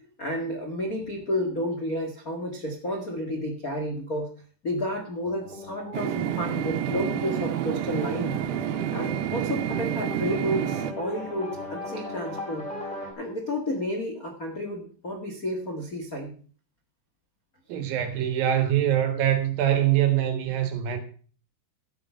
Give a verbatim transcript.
And uh, many people don't realize how much responsibility they carry because they guard more than seven thousand fun with kilometers of coastal line and also protect our railroads, oil roads, and sea transport. And without the Navy, our country would not be safe on the seaside. Exactly. I hear that the Indian Navy has many